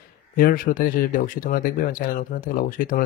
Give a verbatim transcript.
ভিডিওটা শুরু থেকে শেষ অবধি অবশ্যই তোমরা দেখবে এবং চ্যানেল নতুন থাকলে অবশ্যই তোমরা